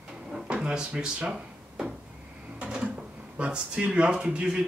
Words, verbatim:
Nice mixture. But still you have to give it